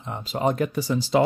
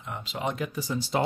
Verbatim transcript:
Um, so I'll get this installed.